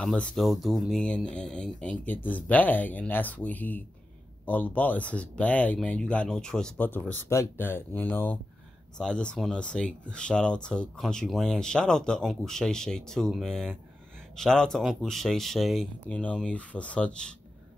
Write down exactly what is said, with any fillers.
I'ma still do me and, and, and get this bag. And that's what he all about. It's his bag, man. You got no choice but to respect that, you know. So I just want to say shout out to Country Wayne. Shout out to Uncle Shay Shay too, man. Shout out to Uncle Shay Shay, you know what I mean, for such